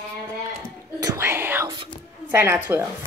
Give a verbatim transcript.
twelve. Say not twelve.